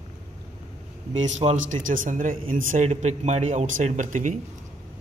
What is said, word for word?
Base wall stitches ಅಂದರೆ inside ಪಿಕ್ ಮಾಡಿ outside ಬರ್ತೀವಿ.